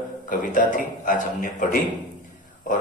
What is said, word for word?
कविता थी, आज हमने पढ़ी। और